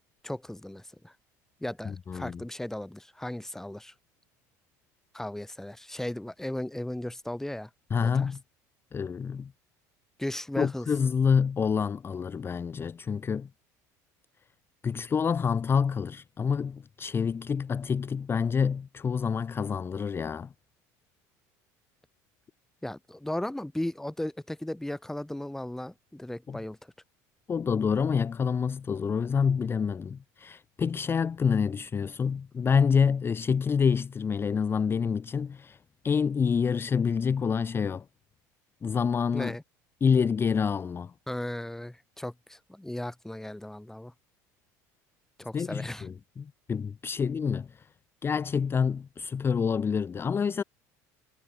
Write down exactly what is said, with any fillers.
Çok hızlı mesela. Ya da Hmm. farklı bir şey de olabilir. Hangisi alır? Kavga etseler. Şey Aven- Avengers'da oluyor ya, o Aha. tarz. Ee, Güç ve Çok hız. hızlı olan alır bence. Çünkü güçlü olan hantal kalır. Ama çeviklik, atiklik bence çoğu zaman kazandırır ya. Ya doğru ama bir o da öteki de bir yakaladı mı valla direkt bayıltır. O da doğru ama yakalaması da zor. O yüzden bilemedim. Peki şey hakkında ne düşünüyorsun? Bence e, şekil değiştirmeyle en azından benim için en iyi yarışabilecek olan şey o. Zamanı Ne? ileri geri alma. Ee, çok iyi aklına geldi vallahi bu. Çok Ne severim. düşünüyorsun? Bir, bir şey diyeyim mi? Gerçekten süper olabilirdi. Ama mesela